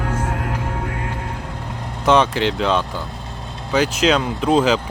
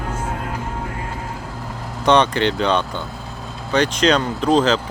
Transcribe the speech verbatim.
Так, ребята, печем друге